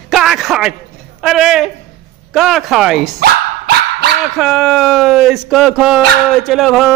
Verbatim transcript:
Kakais. अरे Kakais. Kakais. Kakais. चलो भाई.